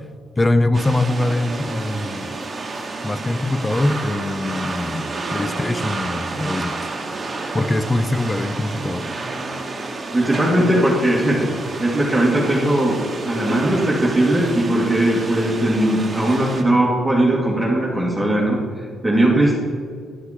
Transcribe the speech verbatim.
Pero a mí me gusta más jugar en, en- más que en computador, en PlayStation o Xbox. ¿Por qué escogiste jugar en computador? Principalmente porque es la que ahorita tengo a la mano, está accesible y porque pues en- aún no, no he podido comprarme una consola, ¿no? Tenía un Play-